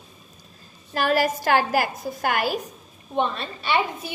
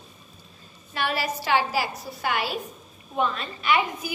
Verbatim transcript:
Now let's start the exercise. one. At